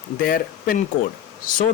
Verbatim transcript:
their PIN code so